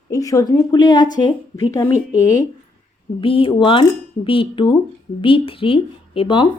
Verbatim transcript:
এই সজনে ফুলে আছে vitamin A, B one, B two, B three এবং